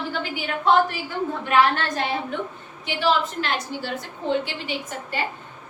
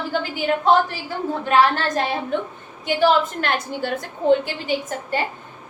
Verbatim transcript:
कभी कभी दे रखा हो तो एकदम घबरा ना जाए हम लोग कि तो ऑप्शन मैच नहीं कर, उसे खोल के भी देख सकते हैं।